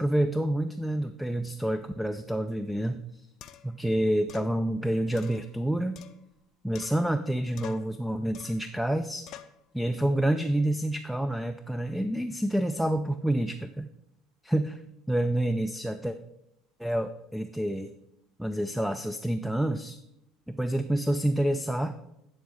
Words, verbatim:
aproveitou muito, né, do período histórico que o Brasil estava vivendo, porque estava um período de abertura, começando a ter de novo os movimentos sindicais, e ele foi um grande líder sindical na época, né? Ele nem se interessava por política, cara. No, no início, até ele ter, vamos dizer, sei lá, seus trinta anos, depois ele começou a se interessar